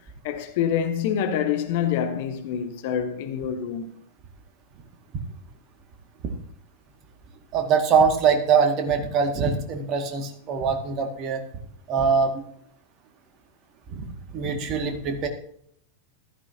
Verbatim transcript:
Experiencing a traditional Japanese meal served in your room. Uh, that sounds like the ultimate cultural impressions for walking up here, um, mutually prepared.